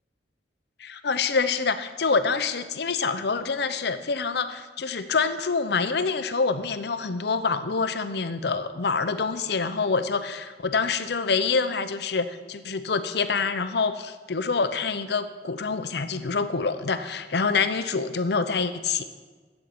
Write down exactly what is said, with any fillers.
呃，是的是的，就我当时因为小时候真的是非常地就是专注嘛，因为那个时候我们也没有很多网络上面的玩儿的东西，然后我就我当时就唯一的话就是就是做贴吧，然后比如说我看一个古装武侠剧，比如说古龙的，然后男女主就没有在一起。